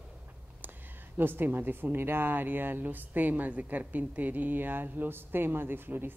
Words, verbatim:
los temas de funeraria, los temas de carpintería, los temas de floristería,